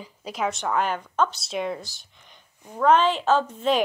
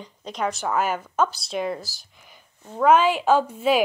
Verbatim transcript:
the couch that I have upstairs right up there.